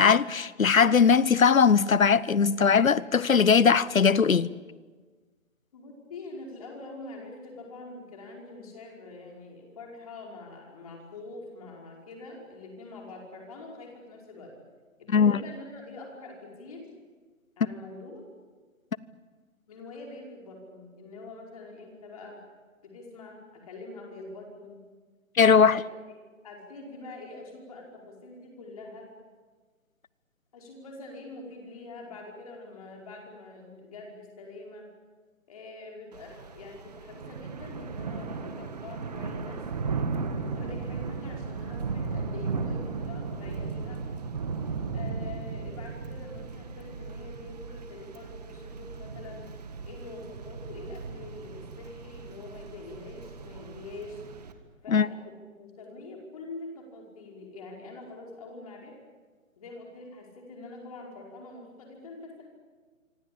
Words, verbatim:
اقل لحد ما انت فاهمه ومستوعب مستوعبه الطفل اللي جاي ده احتياجاته ايه. بُصّي، أنا في الأول أول ما عرفت طبعًا كان عندي مشاعر يعني فرحة مع مع خوف مع كده، الاتنين مع بعض، فرحانة وخايفة في نفس الوقت. ابتديت مم. بقى إن أنا إيه، أقرأ كتير عن الموضوع من وهي baby في بطني، إن هو مثلًا إمتى بقى بتسمع، أكلمها وهي في بطني، روح. آآ أبتدي بقى إيه، أشوف بقى التفاصيل دي كلها، أشوف مثلًا إيه المفيد ليها بعد كده لمّا بعد ما جات بالسلامة. آآ بيبقى يعني كنت حريصة جدًا إن هو يبقى رضاعة طبيعية بس، من غير أي حاجة تانية عشان أنا سمعت قد إيه مهم الرضاعة الطبيعية ليها. آآ بعد كده لمّا جيت أعترف إن هي تاكل كانت برضه بتشرب مثلًا إيه الوصفات وإيه الأكل الصحّي اللي هو ما يضايقهاش، ما يأذيهاش. مم. فكنت مهتمية بكل التفاصيل، يعني أنا خلاص أول ما عرفت زي ما قُلت لِك حسيت إن أنا طبعًا فرحانة ومبسوطة جدًا، بس